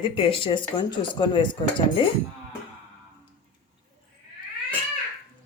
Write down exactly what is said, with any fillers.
ఇది టేస్ట్ చేసుకొని చూసుకొని వేసుకోవచ్చండి.